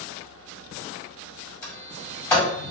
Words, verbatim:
(no speech)